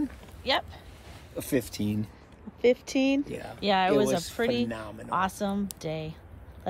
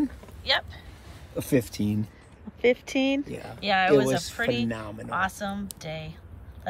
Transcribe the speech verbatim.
Yep. A fifteen. A fifteen? Yeah. Yeah, it, it was, was a pretty phenomenal. Awesome day.